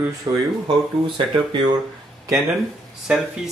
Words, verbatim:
To show you how to set up your Canon selfie